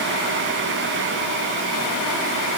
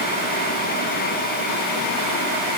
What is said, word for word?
(no speech)